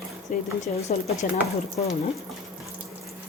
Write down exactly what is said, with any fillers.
So ಇದನ್ನು ಸ್ವಲ್ಪ ಚೆನ್ನಾಗಿ ಹುರ್ಕೊಳ್ಳೋಣ.